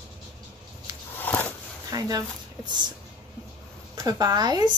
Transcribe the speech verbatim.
Kind of. It's Provise.